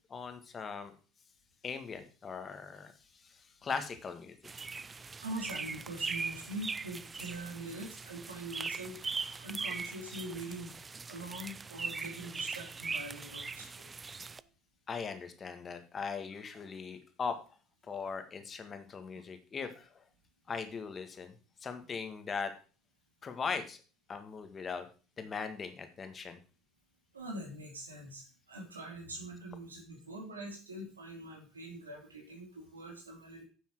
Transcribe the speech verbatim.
on some ambient or classical music. 他想的都是 confining myself, unconsciously reading along or getting distracted by words. I understand that I usually opt for instrumental music if I do listen, something that provides a mood without demanding attention. Oh, that makes sense. I've tried instrumental music before, but I still find my brain gravitating towards the melody.